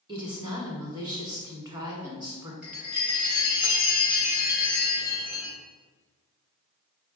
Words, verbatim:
It is not a malicious contrivance for